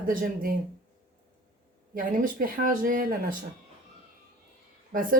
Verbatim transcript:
هذا جامدين، يعني مش بحاجة لنشا. بس